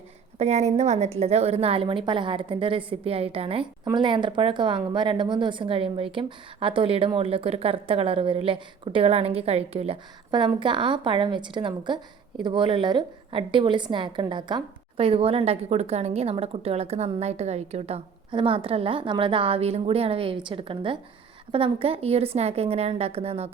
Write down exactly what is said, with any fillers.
അപ്പോൾ ഞാൻ ഇന്ന് വന്നിട്ടുള്ളത് ഒരു നാല് മണി പലഹാരത്തിൻ്റെ റെസിപ്പി ആയിട്ടാണ്. നമ്മൾ നേന്ത്രപ്പഴമൊക്കെ വാങ്ങുമ്പോൾ രണ്ട് മൂന്ന് ദിവസം കഴിയുമ്പോഴേക്കും ആ തൊലിയുടെ മുകളിലേക്ക് ഒരു കറുത്ത കളർ വരും അല്ലേ, കുട്ടികളാണെങ്കിൽ കഴിക്കില്ല. അപ്പോൾ നമുക്ക് ആ പഴം വെച്ചിട്ട് നമുക്ക് ഇതുപോലുള്ളൊരു അടിപൊളി സ്നാക്ക് ഉണ്ടാക്കാം. അപ്പോൾ ഇതുപോലെ ഉണ്ടാക്കി കൊടുക്കുകയാണെങ്കിൽ നമ്മുടെ കുട്ടികളൊക്കെ നന്നായിട്ട് കഴിക്കും കേട്ടോ. അത് മാത്രമല്ല നമ്മളത് ആവിയിലും കൂടിയാണ് വേവിച്ചെടുക്കുന്നത്. അപ്പോൾ നമുക്ക് ഈ ഒരു സ്നാക്ക് എങ്ങനെയാണ് ഉണ്ടാക്കുന്നത് നോക്കാം.